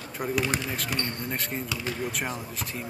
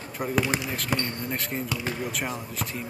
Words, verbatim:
try to go win the next game. The next game's going to be a real challenge. This team